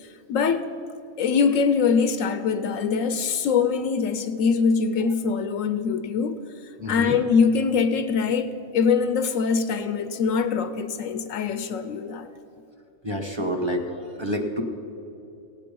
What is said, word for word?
But you can really start with dal. There are so many recipes which you can follow on YouTube, and you can get it right even in the first time. It's not rocket science, I assure you that. Yeah, sure. Like, like to